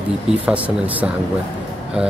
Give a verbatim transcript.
di bifas nel sangue.